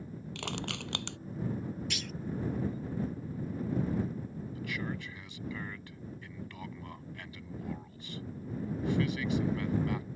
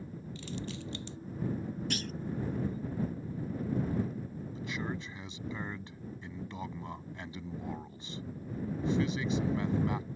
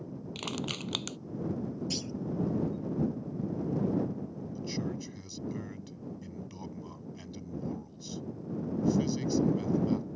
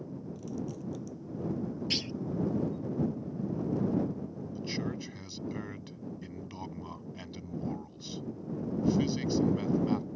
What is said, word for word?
The Church has erred in dogma and in morals. Physics and mathematics